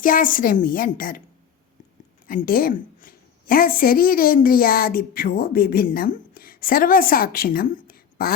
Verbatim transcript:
అత్యాశ్రమి అంటారు. అంటే యః శరీరేంద్రియాదిభ్యో విభిన్నం సర్వసాక్షిణం